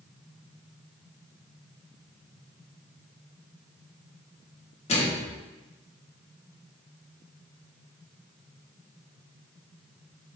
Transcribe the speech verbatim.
(no speech)